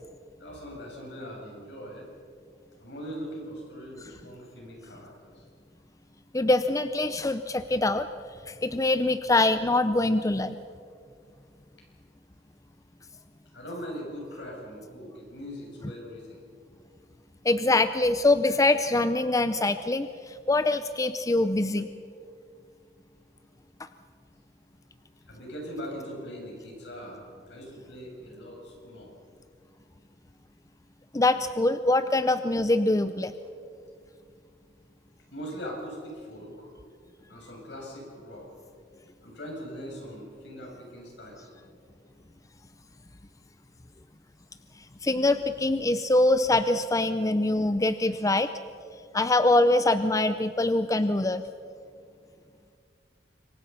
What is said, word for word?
That was something like something I've enjoyed. I'm only looking for stories with strong female characters. You definitely should check it out. It made me cry, not going to lie. I don't mind a good cry from a book. It means it's well written. Exactly. So, besides running and cycling, what else keeps you busy? I've been getting back into playing the guitar. I used to play a lot more. That's cool. What kind of music do you play? Mostly acoustic folk and some classic rock. I'm trying to learn some finger picking styles. Finger picking is so satisfying when you get it right. I have always admired people who can do that.